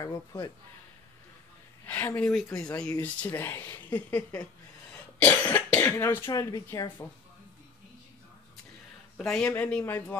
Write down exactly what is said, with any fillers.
I will put how many weeklies I used today. And I was trying to be careful. But I am ending my vlog.